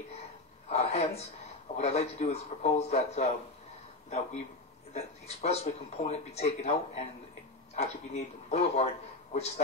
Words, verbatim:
Uh, hence, what I'd like to do is propose that um, that we that the expressway component be taken out and actually be named Boulevard, which